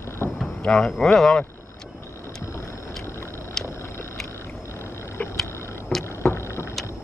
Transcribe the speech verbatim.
啊，我也忘了。